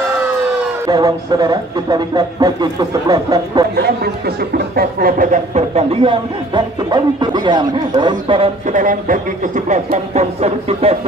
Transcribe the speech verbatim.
Gawang saudara, kita lihat bagi kesebelasan mengambil ke seperempat lapangan pertandingan dan kembali pertandingan lemparan ke dalam bagi kesebelasan sponsor kita.